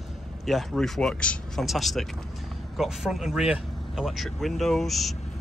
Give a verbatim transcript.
yeah, roof works fantastic. Got front and rear electric windows,